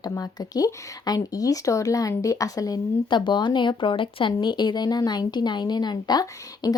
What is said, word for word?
మా అక్కకి. అండ్ ఈ స్టోర్లో అండి అసలు ఎంత బాగున్నాయో ప్రోడక్ట్స్ అన్నీ, ఏదైనా నైంటీ నైన్ అంట. ఇంకా